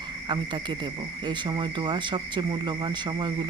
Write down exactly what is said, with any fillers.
আমি তাকে দেব। এই সময় দোয়া সবচেয়ে মূল্যবান সময়গুলো